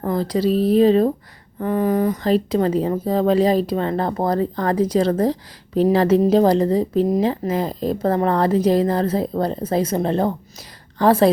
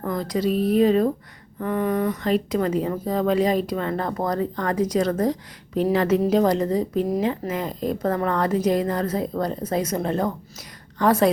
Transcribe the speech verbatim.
ചെറിയൊരു ഹൈറ്റ് മതി, നമുക്ക് വലിയ ഹൈറ്റ് വേണ്ട. അപ്പോൾ അത് ആദ്യം ചെറുത്, പിന്നെ അതിൻ്റെ വലുത്, പിന്നെ ഇപ്പോൾ നമ്മൾ ആദ്യം ചെയ്യുന്ന ആ ഒരു സൈസ് ഉണ്ടല്ലോ ആ സൈസ്